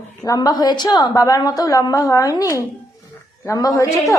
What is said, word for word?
লম্বা হয়েছো? বাবার মতো লম্বা হয়নি? লম্বা হয়েছে তো?